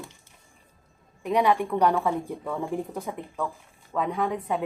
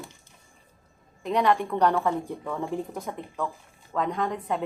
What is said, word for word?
Tingnan natin kung gaano ka-legit to. Nabili ko to sa TikTok. one hundred seventy